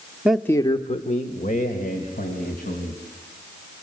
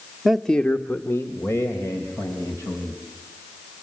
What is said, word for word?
That theater put me way ahead financially.